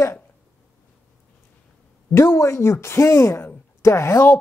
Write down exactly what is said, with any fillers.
Do what you can to help